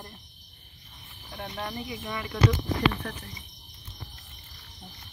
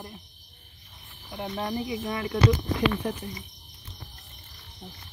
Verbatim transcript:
रंडाने के गाड़ का तो फेंसा चाहिए।